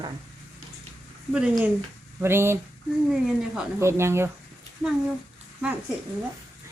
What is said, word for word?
บ่ได้ยินบ่ได้ยินนั่งเรียนในเขานะเฮ็ดยังอยู่นั่งอยู่มากสิอยู่แล้ว